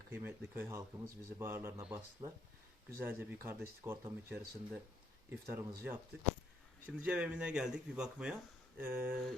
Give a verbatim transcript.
Kıymetli köy halkımız bizi bağırlarına bastılar. Güzelce bir kardeşlik ortamı içerisinde iftarımızı yaptık. Şimdi cev evine geldik bir bakmaya. Ee,